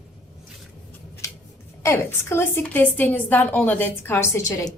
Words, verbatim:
Evet, klasik destenizden on adet kart seçerek